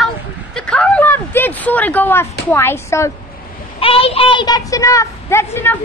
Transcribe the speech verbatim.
Now, the car alarm did sort of go off twice, so hey, hey, that's enough. That's enough.